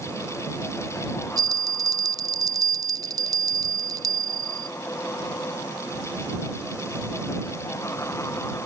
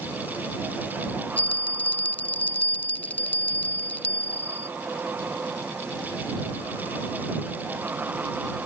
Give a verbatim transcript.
(no speech)